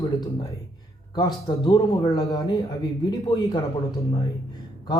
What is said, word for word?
పెడుతున్నాయి. కాస్త దూరము వెళ్ళగానే అవి విడిపోయి కనపడుతున్నాయి.